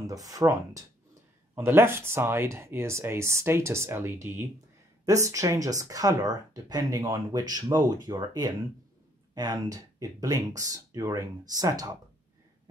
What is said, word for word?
on the front. On the left side is a status L E D. This changes color depending on which mode you're in, and it blinks during setup.